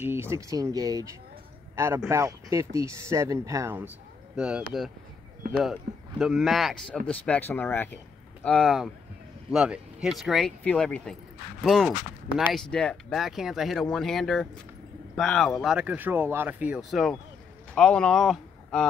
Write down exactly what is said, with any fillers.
G sixteen gauge at about fifty-seven pounds. The the the the max of the specs on the racket. Um, love it. Hits great. Feel everything. Boom. Nice depth. Backhands. I hit a one-hander. Wow. A lot of control. A lot of feel. So, all in all.